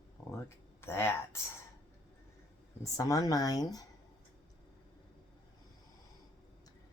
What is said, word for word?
Look at that. And some on mine.